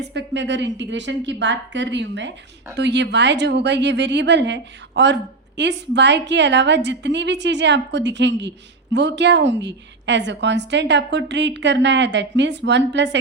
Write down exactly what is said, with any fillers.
Respect में अगर integration की बात कर रही हूँ मैं, तो ये y जो होगा ये वेरिएबल है, और इस y के अलावा जितनी भी चीज़ें आपको दिखेंगी वो क्या होंगी, एज अ कांस्टेंट आपको ट्रीट करना है। That means one plus